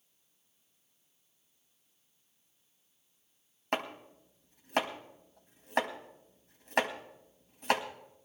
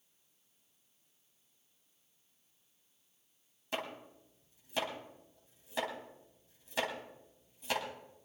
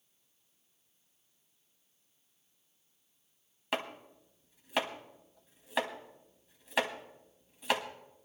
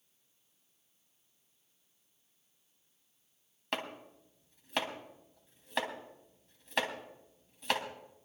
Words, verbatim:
(no speech)